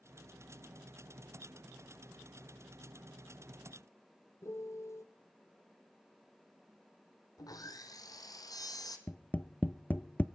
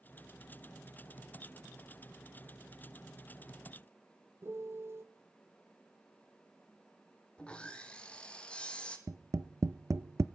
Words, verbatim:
(no speech)